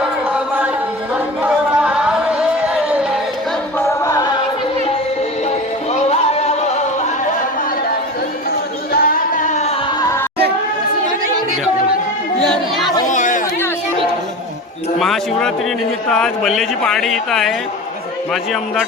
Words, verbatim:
महाशिवरात्री निमित्त आज भल्लेची पहाडी इथं आहे. माजी आमदार